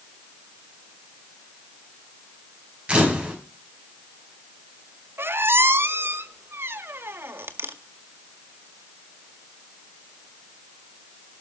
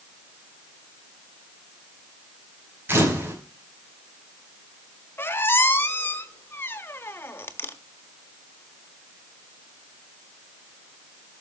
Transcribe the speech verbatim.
(no speech)